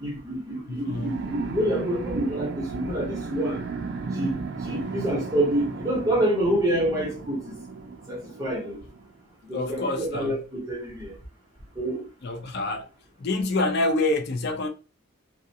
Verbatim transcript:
if you you you when you are going to like this you know that this one she she this one study you know not everybody who wear white coat is certified o because you Of cannot course wear that now. white coat anywhere so No, ah, didn't you and I wear it in second?